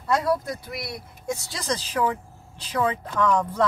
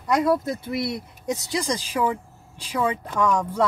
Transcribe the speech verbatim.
I hope that we, it's just a short, short uh, vlog.